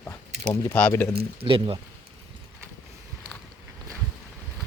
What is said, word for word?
ผมจะพาไปเดินเล่นก่อน